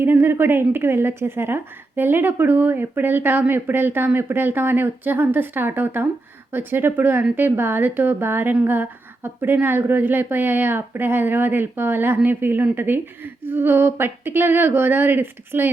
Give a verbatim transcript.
మీరందరూ కూడా ఇంటికి వెళ్ళొచ్చేసారా? వెళ్ళేటప్పుడు ఎప్పుడు వెళ్తాం ఎప్పుడు వెళ్తాం ఎప్పుడు వెళ్తాం అనే ఉత్సాహంతో స్టార్ట్ అవుతాం. వచ్చేటప్పుడు అంతే బాధతో భారంగా అప్పుడే నాలుగు రోజులు అయిపోయాయా, అప్పుడే హైదరాబాద్ వెళ్ళిపోవాలా అనే ఫీల్ ఉంటుంది. సో పర్టికులర్గా గోదావరి డిస్ట్రిక్ట్స్లో